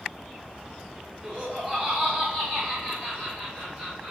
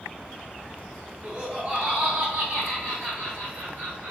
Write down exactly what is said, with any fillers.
(no speech)